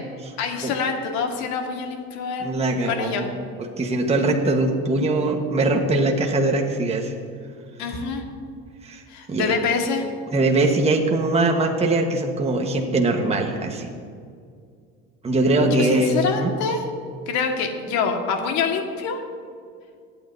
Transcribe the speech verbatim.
Ahí solamente dos opciones apoyo limpio La en- con ellos. cagó. Porque si no todo el resto de un puño me rompen la caja torácica. Así. Ujú. Y De de, D P S. de D P S ya hay como más, más peleas que son como gente normal, así. Yo creo Yo que. ¿Mm? sinceramente creo que yo a puño limpio